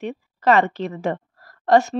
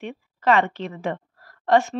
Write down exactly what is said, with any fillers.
कारकीर्द. अस्मिता